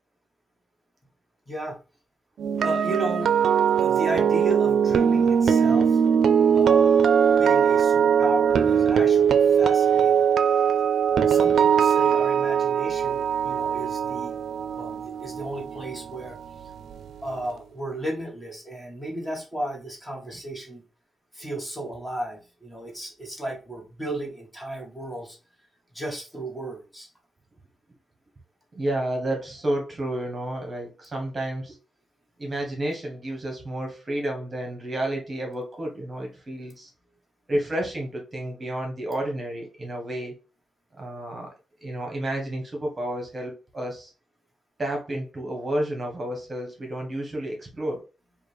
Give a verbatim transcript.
Yeah. Uh, you know, uh, the idea of dreaming itself uh, being a superpower is actually fascinating. Some people say our imagination, you know, is the well, is the only place where uh, we're limitless, and maybe that's why this conversation feels so alive. You know, it's it's like we're building entire worlds just through words. Yeah, that's so true, you know. Like sometimes imagination gives us more freedom than reality ever could. You know, it feels refreshing to think beyond the ordinary in a way. Uh, you know, imagining superpowers help us tap into a version of ourselves we don't usually explore.